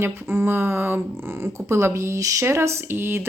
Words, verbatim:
Я б купила б її ще раз і